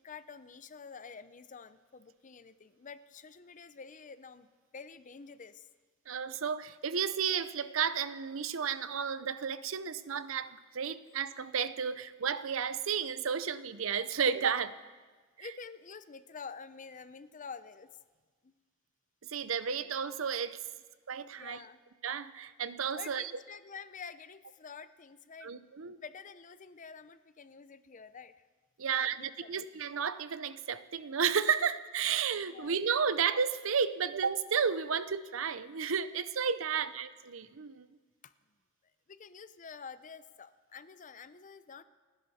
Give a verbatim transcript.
Flipkart or Meesho or Amazon for booking anything. But social media is very now very dangerous. Uh, so if you see Flipkart and Misho and all, the collection is not that great as compared to what we are seeing in social media. It's like that. You can use Mitra, uh, Min- uh, Mintra or else. See, the rate also it's quite high. Yeah. Yeah. And But also, Instagram, we are getting fraud things, right? mhm. Better than losing their amount, we can use it here, right? Yeah, For the thing is, we are not even accepting. No, we yeah. know that is fake, but then still we want to try. It's like that, actually. Mm. We can use uh, this uh, Amazon. Amazon is not